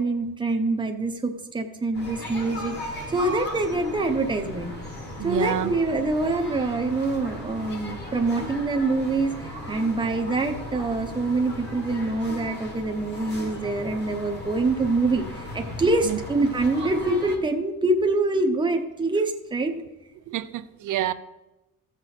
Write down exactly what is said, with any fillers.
in trend by this hook steps and this music, so that they get the advertisement. So that Yeah. we were, they were, uh, you know, um, promoting their movies, and by that, uh, so many people will know that okay, the movie is there, and they were going to movie. At least in hundred people, ten people will go at least, right? Yeah.